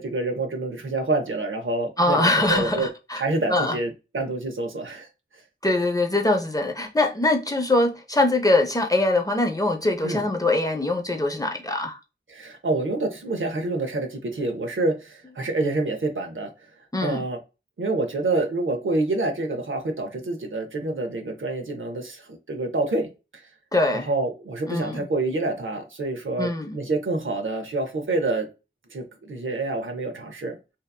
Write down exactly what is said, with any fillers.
这个人工智能就出现幻觉了，然后那啊，个时候我就还是得自嗯。己单独去搜索。对对对，这倒是真的。那那就是说像这个像 AI 的话，那你用的最多像那嗯。么多 AI，你用的最多是哪一个啊？哦，我用的是目前还是用的 ChatGPT，我是还是而且是免费版的。嗯。呃，因为我觉得如果过于依赖这个的话，会导致自己的真正的这个专业技能的这个倒退。然对，后我是不想太嗯。过于依赖它，所以说嗯。那些更好的需要付费的这个这些 AI 我还没有尝试。